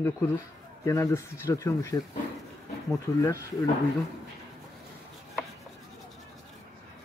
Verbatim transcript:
Kurur. Genelde sıçratıyormuş hep motorlar. Öyle duydum.